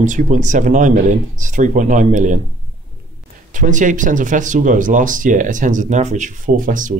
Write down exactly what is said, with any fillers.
From two point seven nine million to three point nine million. twenty-eight percent of festival goers last year attended an average of four festivals